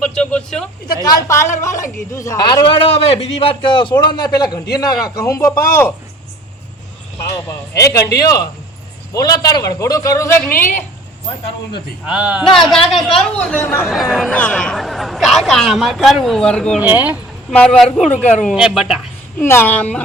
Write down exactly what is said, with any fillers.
બચ્ચો ગોસ્યો ઈ તો કાલ પાર્લર વાળા કીધું છે હારવાડો હવે બીજી વાત છોડો ના પેલા ઘંટીના કહુંબો પાવો પાવો પાવો એ ઘંટીયો બોલા તાર વડઘોડો કરું છે કે ની કોઈ કરવું નથી હા ના કાકા કરવું ને ના કાકા માં કરવું વરઘોડો માર વરઘોડો કરવું એ બટા ના